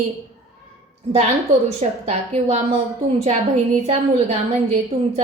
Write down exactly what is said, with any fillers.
दान करू शकता किंवा मग तुमच्या बहिणीचा मुलगा म्हणजे तुमचा